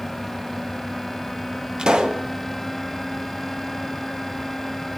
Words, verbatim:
(no speech)